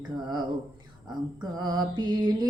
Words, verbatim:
Ikaw ang kapiling